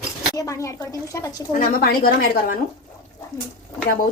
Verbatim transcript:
પાણી એડ કરી દીધું છે, પછી થોડું આમાં પાણી ગરમ એડ કરવાનું. ત્યાં બહુ